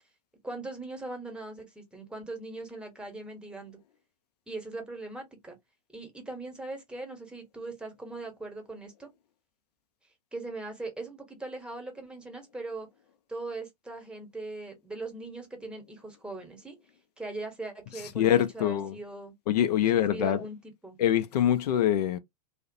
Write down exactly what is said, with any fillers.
¿Cuántos niños abandonados existen? ¿Cuántos niños en la calle mendigando? Y esa es la problemática. Y, y también sabes qué, no sé si tú estás como de acuerdo con esto, que se me hace, es un poquito alejado de lo que mencionas, pero toda esta gente de los niños que tienen hijos jóvenes, ¿sí? Que haya sea que por el hecho de haber Cierto. sido Oye, oye, sufrido ¿verdad? algún tipo. He visto mucho de